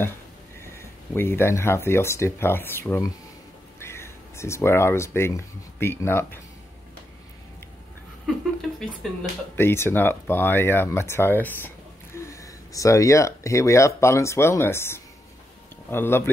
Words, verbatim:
We then have the osteopath's room. This is where I was being beaten up. beaten up. Beaten up by uh, Matthias. So yeah, here we have Balanced Wellness. A lovely